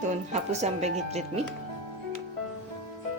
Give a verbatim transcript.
दोन हापूस आंबे घेतलेत मी.